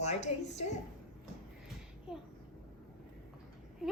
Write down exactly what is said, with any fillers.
Will I taste it?